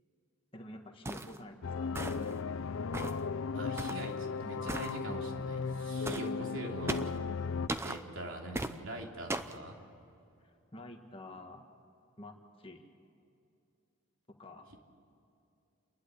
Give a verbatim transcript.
え、でもやっぱ火が通さないんですか？あ、火がめっちゃ大事かもしれない。火を起こせるものって言ったら何？ライターとか？ライター、マッチとか。